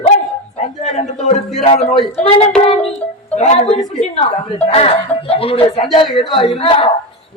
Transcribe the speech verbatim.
சந்தேகம் ஒரு தீராத நோய். உன்னுடைய சந்தேகம் எதுவா இருந்தாலும்